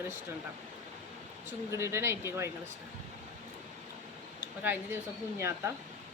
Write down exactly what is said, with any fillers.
ഇഷ്ടം ഉണ്ടാവും. ചുങ്കിടിയുടെ നൈറ്റിയൊക്കെ ഭയങ്കര ഇഷ്ടമാണ്. അപ്പോൾ കഴിഞ്ഞ ദിവസം കുഞ്ഞാത്ത